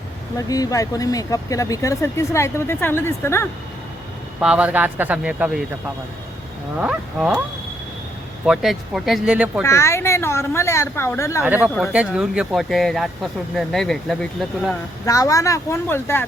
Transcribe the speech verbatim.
लगी बायकोने मेकअप केला भिकाऱ्यासारखीच राहते मग ते चांगलं दिसतं ना. पावर आज कसा मेकअप येतं पावर पोटेज पोटेज लिहिले पोटेज काय नाही नॉर्मल यार पावडर लावलं. अरे बा पोटेज घेऊन घे पोटेज आजपासून नाही भेटलं भेटलं तुला जावा ना कोण बोलतात